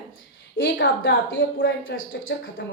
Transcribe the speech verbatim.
एक आपदा आती है और पूरा इंफ्रास्ट्रक्चर खत्म